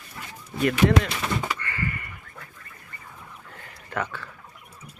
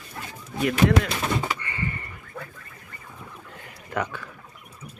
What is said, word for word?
Єдине... Так.